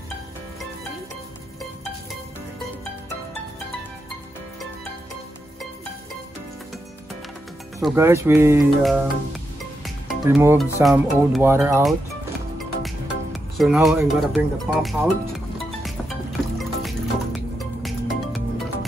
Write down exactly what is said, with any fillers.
So guys, we uh, removed some old water out. So now I'm gonna bring the pump out.